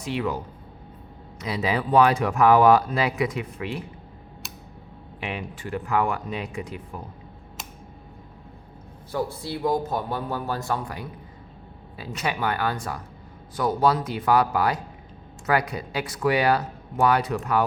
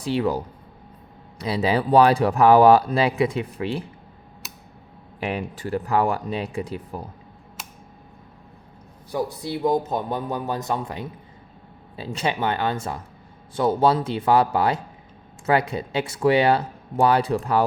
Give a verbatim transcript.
zero, and then y to the power negative three and to the power negative four. So zero point one one one something, and check my answer. So one divided by bracket x squared y to the power